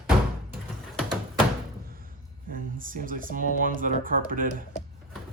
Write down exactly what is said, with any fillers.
And seems like some more ones that are carpeted